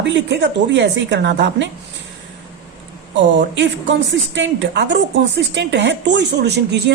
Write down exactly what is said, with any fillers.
अभी लिखेगा तो भी ऐसे ही करना था आपने। और इफ कंसिस्टेंट, अगर वो कंसिस्टेंट है तो ही सॉल्यूशन कीजिए।